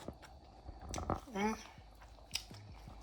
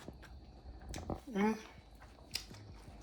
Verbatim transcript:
Mm.